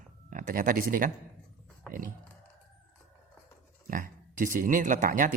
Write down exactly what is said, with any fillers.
Nah, ternyata di sini kan. Ini. Nah, di sini letaknya